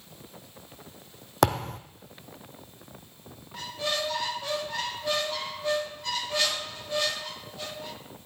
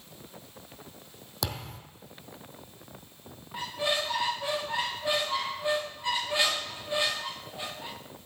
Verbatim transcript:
(no speech)